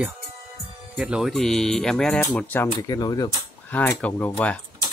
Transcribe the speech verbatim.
Kết nối thì em ét ét một trăm thì kết nối được hai cổng đầu vào.